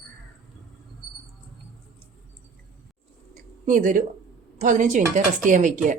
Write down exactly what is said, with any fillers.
ഇനി ഇതൊരു പതിനഞ്ച് മിനിറ്റ് റെസ്റ്റ് ചെയ്യാൻ വയ്ക്കുക.